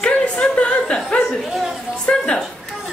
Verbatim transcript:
Kylie, stand up. Stand up.